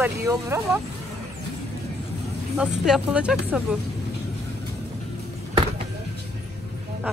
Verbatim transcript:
İyi olur ama nasıl yapılacaksa bu.